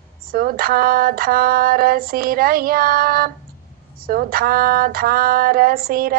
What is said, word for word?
सुधाधारसिरया सुधाधारसिरया